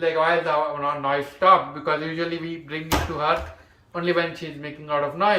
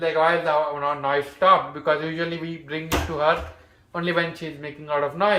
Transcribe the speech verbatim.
Like why is that one not stopped? Because usually we bring it to her only when she's making a lot of noise.